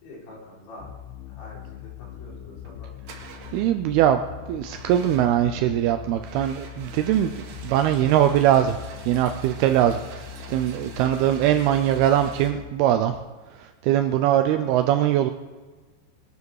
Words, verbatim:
İyi kankam zaten. Aynı şekilde takılıyoruz böyle sabah. İyi, ya sıkıldım ben aynı şeyleri yapmaktan. Dedim bana yeni hobi lazım. Yeni aktivite lazım. Dedim tanıdığım en manyak adam kim? Bu adam. Dedim bunu arayayım. Bu adamın yolu